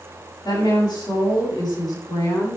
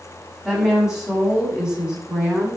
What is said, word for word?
That man's soul is his grand